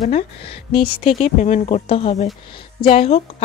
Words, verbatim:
না, নিচ থেকে পেমেন্ট করতে হবে। যাই হোক